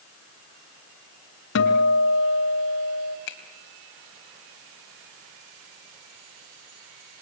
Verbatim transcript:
(no speech)